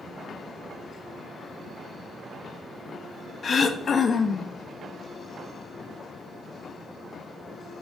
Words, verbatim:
(no speech)